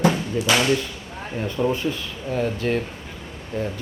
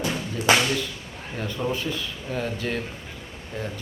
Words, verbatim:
যে বাংলাদেশ সর্বশেষ যে